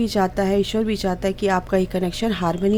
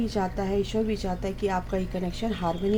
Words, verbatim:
भी चाहता है, ईश्वर भी चाहता है कि आपका ये कनेक्शन हार्मनी